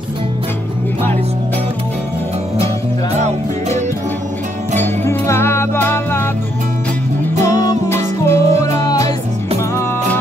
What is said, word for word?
O mar escuro tra o peito, lado a lado.